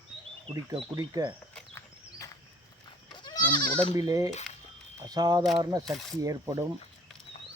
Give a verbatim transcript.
குடிக்க குடிக்க நம் உடம்பிலே அசாதாரண சக்தி ஏற்படும்.